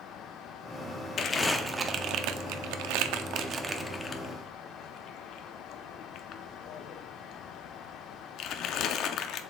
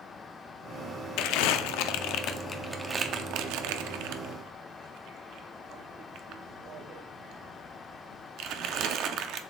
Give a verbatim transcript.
(no speech)